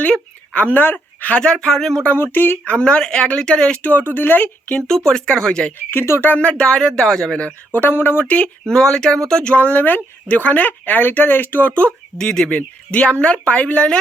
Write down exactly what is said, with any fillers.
আপনার হাজার ফার্মে মোটামুটি আপনার এক লিটার এইচ টু ও টু দিলেই কিন্তু পরিষ্কার হয়ে যায়, কিন্তু ওটা আপনার ডাইরেক্ট দেওয়া যাবে না। ওটা মোটামুটি ন লিটার মতো জল নেবেন, দিয়ে ওখানে এক লিটার এইচ টু ও টু দিয়ে দেবেন, দিয়ে আপনার পাইপ লাইনে